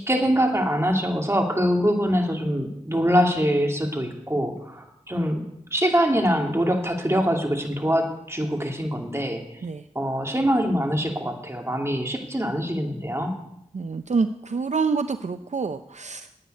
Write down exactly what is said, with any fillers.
깊게 생각을 안 하셔서 그 부분에서 좀 놀라실 수도 있고 좀 시간이랑 노력 다 들여 가지고 지금 도와주고 계신 건데 네. 어 실망이 좀 많으실 것 같아요. 마음이 쉽진 않으시겠는데요. 음 좀 그런 것도 그렇고